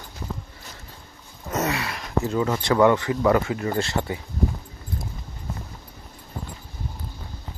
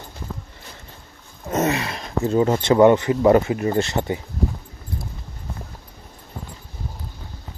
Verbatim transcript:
এই রোড হচ্ছে বারো ফিট বারো ফিট রোডের সাথে।